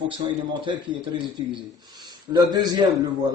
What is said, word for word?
fonction élémentaire qui est très utilisée. La deuxième, le voilà.